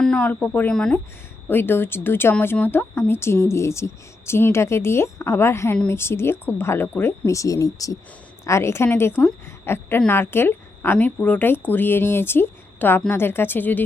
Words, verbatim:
সামান্য অল্প পরিমাণে ওই দু দু চামচ মতো আমি চিনি দিয়েছি। চিনিটাকে দিয়ে আবার হ্যান্ড মিক্সি দিয়ে খুব ভালো করে মিশিয়ে নিচ্ছি। আর এখানে দেখুন একটা নারকেল আমি পুরোটাই কুড়িয়ে নিয়েছি। তো আপনাদের কাছে যদি